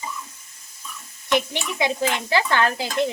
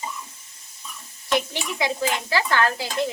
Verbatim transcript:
చట్నీకి సరిపోయేంత సాల్ట్ అయితే